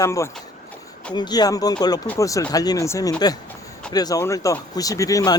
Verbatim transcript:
한번 분기에 한번 걸로 풀코스를 달리는 셈인데, 그래서 오늘도 구십일 일 만에